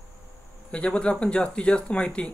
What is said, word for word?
याच्याबद्दल आपण जास्तीत जास्त माहिती